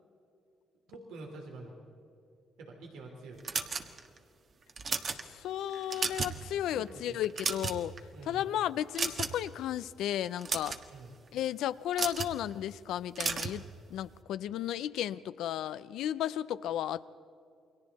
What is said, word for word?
トップの立場のやっぱ意見は強い。それは強いは強いけど、ただまあ別にそこに関してなんか、えー、じゃあこれはどうなんですかみたいな言う、なんかこう自分の意見とか言う場所とかはあ